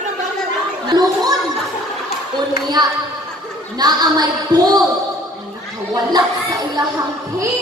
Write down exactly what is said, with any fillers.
Noon, unya, na amay bull, nakawala sa ilahang cave.